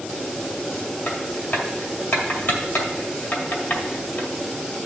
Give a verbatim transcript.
(no speech)